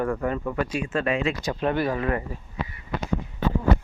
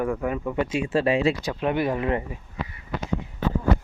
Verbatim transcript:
आता आणि पप्पा ती तर डायरेक्ट चपला बी घालून राहिले.